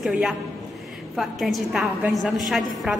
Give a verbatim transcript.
que eu ia organizar no chá de fralda.